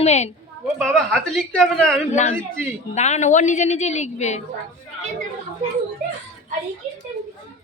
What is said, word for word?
ও বাবা হাতে লিখতে হবে না, আমি বলে দিচ্ছি। দাঁড়ান, ও নিজে নিজে লিখবে।